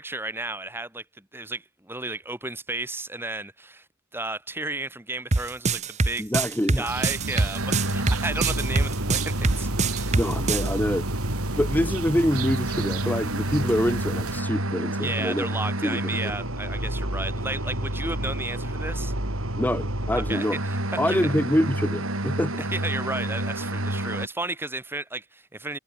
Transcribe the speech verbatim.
picture right now. It had like the, it was like literally like open space, and then uh, Tyrion from Game of Thrones was like the big exactly. guy. Yeah, but I don't know the name of the planet. No, I know, I know. But this is the thing with movie trivia. I feel like the people that are into it, like super into it. Yeah, they're locked in. I mean, yeah, I, I guess you're right. Like, like, would you have known the answer to this? No, absolutely okay. not. I didn't pick movie trivia. Yeah, you're right. That, that's, that's true. It's funny because Infinity, like Infinity